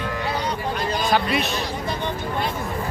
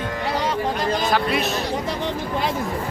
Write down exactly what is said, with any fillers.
ছাব্বিশ